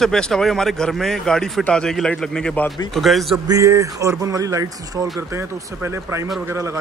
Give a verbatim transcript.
सबसे बेस्ट है भाई हमारे घर में गाड़ी फिट आ जाएगी लाइट लगने के बाद भी। तो गाइस जब भी ये अर्बन वाली लाइट्स इंस्टॉल करते हैं तो उससे पहले प्राइमर वगैरह लगा